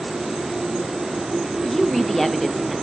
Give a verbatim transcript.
You read the evidence in the